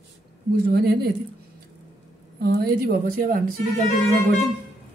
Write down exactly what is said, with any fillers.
बुझ्नु भयो नि हैन यति यति भएपछि अब हामीले सिलिक क्याल्कुलेटरमा गर्छौं